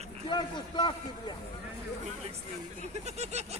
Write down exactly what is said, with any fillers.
Fianco stacchi, via.